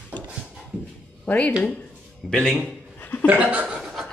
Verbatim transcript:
What are you doing? Billing.